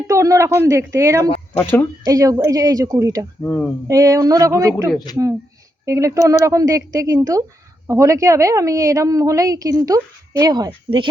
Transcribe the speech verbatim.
একটু অন্যরকম দেখতে এরকম আচ্ছা এই যে এই যে এই যে কুড়িটা এই অন্যরকম একটু হুম এগুলো একটু অন্যরকম দেখতে কিন্তু হলে কি হবে আমি এরকম হলেই কিন্তু এ হয় দেখে